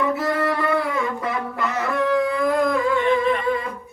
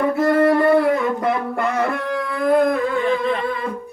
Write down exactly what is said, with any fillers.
বাবা